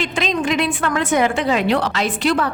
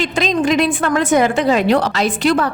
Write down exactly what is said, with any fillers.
ഇത്രയും ഇൻഗ്രീഡിയൻസ് നമ്മൾ ചേർത്ത് കഴിഞ്ഞു. Ice cube